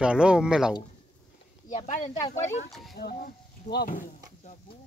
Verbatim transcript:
Shalom, Melau. Ya, para entrar, ¿cuál es?